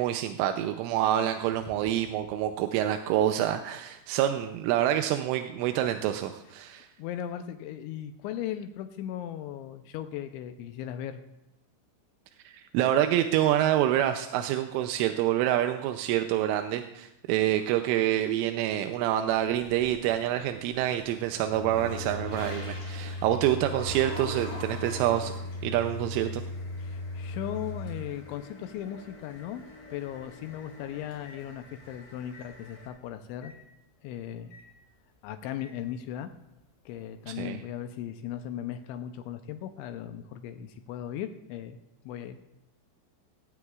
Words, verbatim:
muy simpático, cómo hablan con los modismos, cómo copian las cosas. Son, la verdad que son muy, muy talentosos. Bueno, Marce, ¿y cuál es el próximo show que, que- que quisieras ver? La verdad que tengo ganas de volver a a hacer un concierto, volver a ver un concierto grande. Eh, creo que viene una banda Green Day este año en Argentina y estoy pensando para organizarme para irme. ¿A vos te gustan conciertos? Eh, ¿Tenés pensado ir a algún concierto? Yo, eh, concepto así de música, no, pero sí me gustaría ir a una fiesta electrónica que se está por hacer eh, acá en mi, en mi ciudad, que también voy Sí. a ver si, si no se me mezcla mucho con los tiempos, para lo mejor que y si puedo ir, eh, voy a ir.